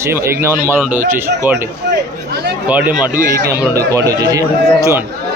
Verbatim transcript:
Same egg number mall ఉంటుంది వచ్చేసి quality quality మటుకు ఎగ్ నెంబర్ ఉంటుంది క్వాలిటీ వచ్చేసి చూడండి.